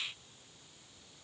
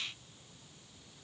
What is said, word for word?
(no speech)